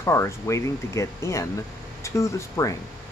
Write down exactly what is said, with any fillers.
cars waiting to get in to the spring.